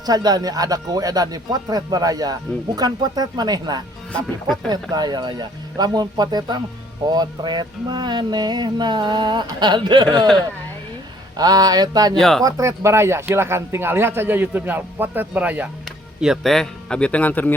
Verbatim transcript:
Sadani ada kowe ada di potret baraya, hmm. bukan potret manehna, tapi potret baraya raya. Lamun potret potret manehna. Aduh. Ah, etanya potret baraya. Silakan tinggal lihat saja YouTube-nya potret baraya. Iya teh, abi teh nganter